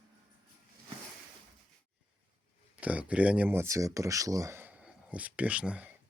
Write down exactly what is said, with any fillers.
Так, реанимация прошла успешно.